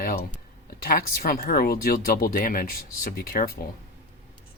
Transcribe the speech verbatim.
Attacks from her will deal double damage, so be careful.